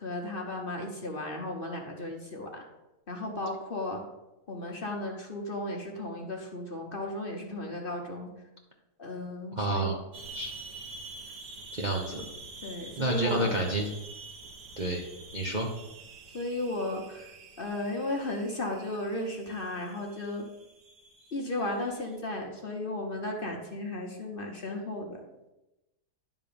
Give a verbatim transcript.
和他爸妈一起玩，然后我们两个就一起玩，然后包括我们上的初中也是同一个初中，高中也是同一个高中，嗯，所以啊，这样子，对，所那这样的以我感情，对，你说，所以我呃因为很小就认识他，然后就一直玩到现在，所以我们的感情还是蛮深厚的。